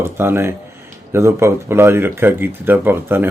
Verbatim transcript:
ਭਗਤਾਂ ਨੇ ਜਦੋਂ ਭਗਤ ਪਲਾਜ ਰੱਖਿਆ ਕੀਤੀ ਤਾਂ ਭਗਤਾਂ ਨੇ